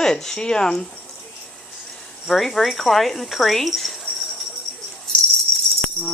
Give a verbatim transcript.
Good. She um very very quiet in the crate.